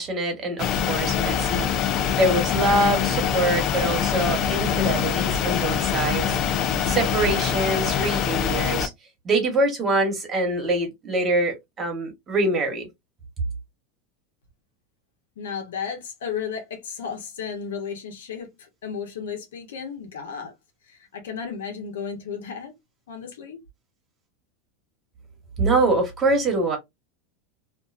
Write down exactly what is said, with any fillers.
passionate, and of course messy. There was love, support, but also infidelities on both sides. Separations, reunions. They divorced once and late, later um, remarried. Now that's a really exhausting relationship, emotionally speaking. God, I cannot imagine going through that, honestly. No, of course it was.